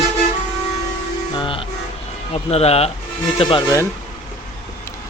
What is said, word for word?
আপনারা নিতে পারবেন।